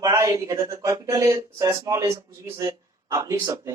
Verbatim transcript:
बड़ा ए लिखा जाता है, कैपिटल ए स्मॉल ए कुछ भी से आप लिख सकते हैं।